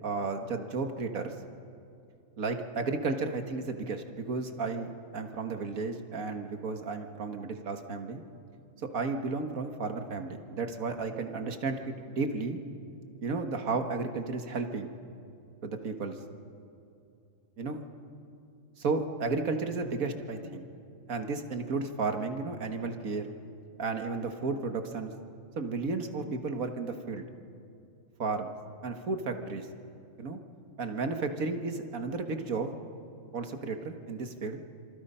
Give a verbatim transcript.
uh, the job creators. Like agriculture, I think is the biggest because I am from the village and because I'm from the middle class family. So I belong from a farmer family. That's why I can understand it deeply. You know the how agriculture is helping to the peoples. You know, so agriculture is the biggest, I think, and this includes farming, you know, animal care, and even the food productions. So millions of people work in the field, farms, and food factories. You know, and manufacturing is another big job, also creator in this field.